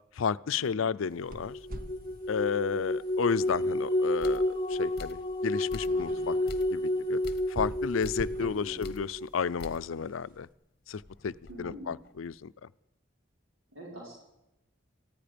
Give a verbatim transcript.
farklı şeyler deniyorlar. Eee, o yüzden, hani, o, eee, şey, hani, gelişmiş bir mutfak gibi geliyor. Farklı lezzetlere ulaşabiliyorsun aynı malzemelerle. Sırf bu tekniklerin farklılığı yüzünden.